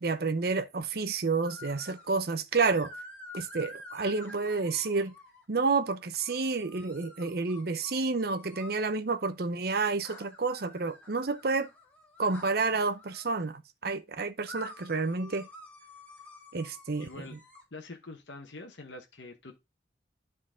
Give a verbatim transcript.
de aprender oficios, de hacer cosas. Claro, este, alguien puede decir, no, porque sí, el, el vecino que tenía la misma oportunidad hizo otra cosa, pero no se puede comparar a dos personas. Hay, hay personas que realmente, este, Igual las circunstancias en las que tú